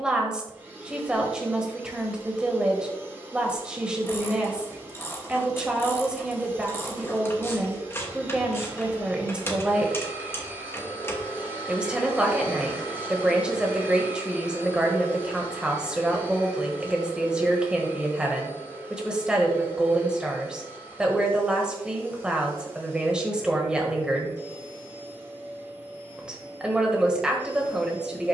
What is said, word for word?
Last, she felt she must return to the village, lest she should be missed, and the child was handed back to the old woman, who vanished with her into the lake. It was ten o'clock at night. The branches of the great trees in the garden of the Count's house stood out boldly against the azure canopy of heaven, which was studded with golden stars, but where the last fleeting clouds of a vanishing storm yet lingered. And one of the most active opponents to the